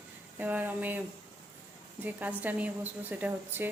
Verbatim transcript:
এবার আমি যে কাজটা নিয়ে বসবো সেটা হচ্ছে